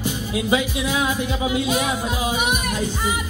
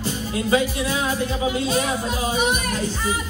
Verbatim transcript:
Invite nyo na ang ating kapamilya. Panoorin ang high school.